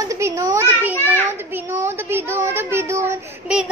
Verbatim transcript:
Binod, binod, binod, binod, binod, binod.